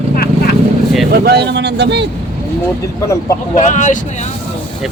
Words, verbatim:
Eh, babae naman ang damit. Model pa ng pakwa. Ayos na yan.